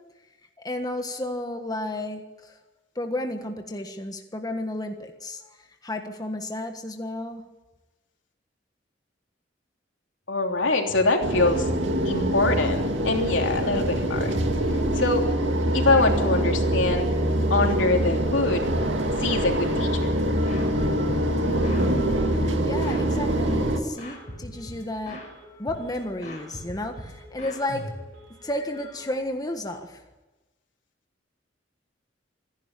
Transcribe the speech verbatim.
and also like programming competitions, programming Olympics, high performance apps as well. All right, so that feels important and yeah, a little bit hard. So, if I want to understand under the hood, C is a good teacher. Yeah, exactly. C teaches you that what memory is, you know? And it's like taking the training wheels off.